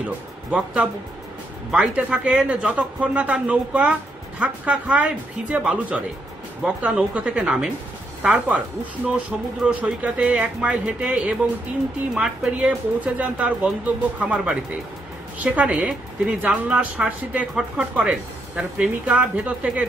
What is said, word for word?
বক্তা বাইতে থাকেন যতক্ষণ না তার নৌকা ধাক্কা খায় ভিজে বালু চড়ে। বক্তা নৌকা থেকে নামেন, তারপর উষ্ণ সমুদ্র সৈকতে এক মাইল হেঁটে এবং তিনটি মাঠ পেরিয়ে পৌঁছে যান তার গন্তব্য খামার বাড়িতে। সেখানে তিনি জানলার সার্সিতে খটখট করেন। তার প্রেমিকা ভেতর থেকে